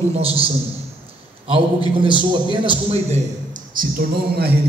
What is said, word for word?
do nosso sangue. Algo que começou apenas com uma ideia, se tornou uma realidade.